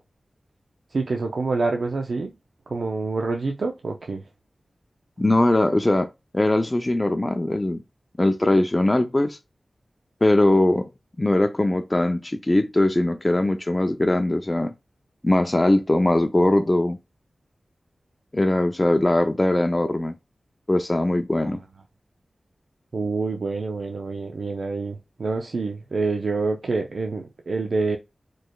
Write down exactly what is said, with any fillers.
Sí, que son como largos así, como un rollito, ok. No era, o sea, era el sushi normal, el, el tradicional, pues, pero no era como tan chiquito, sino que era mucho más grande, o sea, más alto, más gordo. Era, o sea, la verdad era enorme, pero estaba muy bueno. Ah. Uy, bueno, bueno, bien, bien ahí. No, sí, eh, yo que en el de